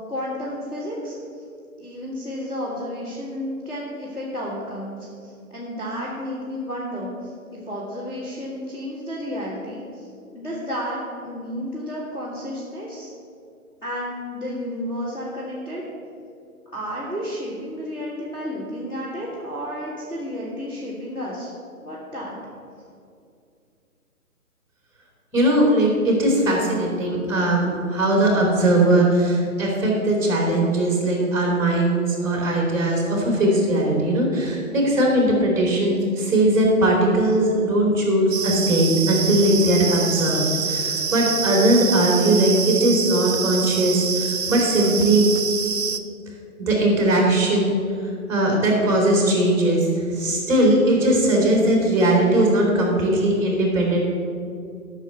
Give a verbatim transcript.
Quantum physics even says the observation can affect outcomes, and that make me wonder, if observation change the reality, does that mean to the consciousness and the universe are connected? Are we shaping the reality by looking at it, or it's the reality shaping us? What that? You know, like it is fascinating um, how the observer affect the challenges like our minds or ideas of a fixed reality. You know, like some interpretations says that particles don't choose a state until like they are observed, but others argue like it is not conscious but simply the interaction uh, that causes changes. Still, it just suggests that reality is not completely independent